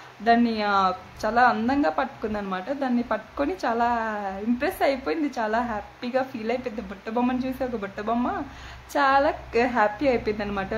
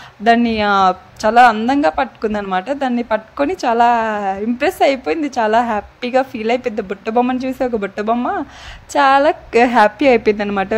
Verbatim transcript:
దాన్ని చాలా అందంగా పట్టుకుంది అనమాట. దాన్ని పట్టుకొని చాలా ఇంప్రెస్ అయిపోయింది, చాలా హ్యాపీగా ఫీల్ అయిపోయింది. బుట్ట బొమ్మను చూసి ఒక బుట్ట బొమ్మ చాలా హ్యాపీ అయిపోయింది అనమాట.